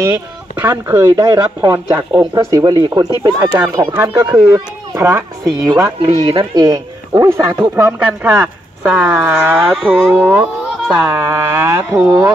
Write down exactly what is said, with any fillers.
นี้ท่านเคยได้รับพรจากองค์พระศิวลีคนที่เป็นอาจารย์ของท่านก็คือพระศิวลีนั่นเองอุ้ยสาธุพร้อมกันค่ะสาธุสาธุ